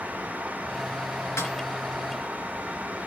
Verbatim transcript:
(no speech)